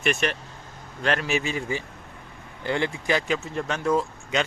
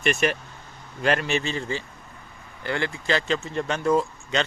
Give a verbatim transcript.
istese vermeyebilirdi. Öyle bir kıyak yapınca ben de o